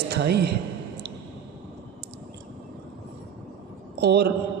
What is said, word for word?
स्थायी है और